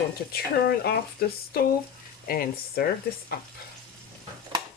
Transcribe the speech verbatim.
I'm going to turn off the stove and serve this up.